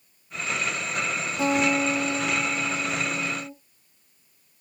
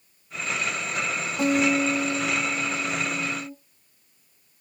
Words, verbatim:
(no speech)